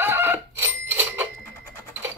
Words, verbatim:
(no speech)